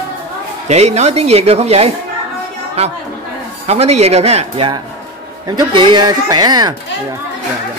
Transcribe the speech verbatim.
Chị nói tiếng Việt được không vậy? Không, không nói tiếng Việt được ha. Dạ. Em chúc chị sức khỏe ha. Dạ. Dạ, dạ.